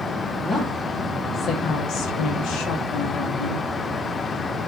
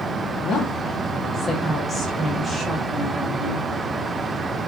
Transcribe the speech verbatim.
Well, signals stream sharply down.